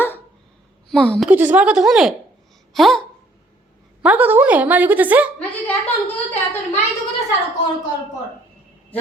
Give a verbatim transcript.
মা মা কইতেছে মার কথা শুনে হ্যাঁ মার কথা শুনে মারি কইতেছে